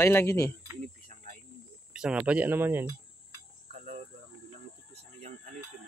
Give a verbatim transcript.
Lain lagi nih. Ini pisang lain. Pisang apa aja namanya nih? Kalau orang bilang itu pisang yang aneh itu.